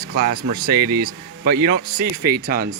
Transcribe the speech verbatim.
class Mercedes, but you don't see Phaetons.